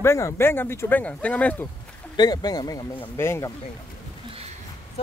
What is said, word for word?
Vengan, vengan, bicho, vengan, téngame esto. Vengan, vengan, vengan, vengan, vengan, vengan.